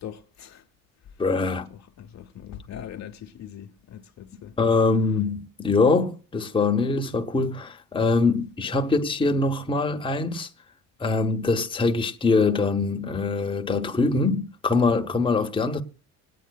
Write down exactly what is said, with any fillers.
Doch. Bruh. Auch einfach nur, ja, relativ easy als Rätsel. Ähm, ja, das war, nee, das war cool. Ähm, ich habe jetzt hier noch mal eins. Ähm, das zeige ich dir dann äh, da drüben. Komm mal, komm mal auf die andere.